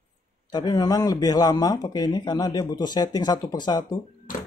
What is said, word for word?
Tapi memang lebih lama pakai ini karena dia butuh setting satu persatu.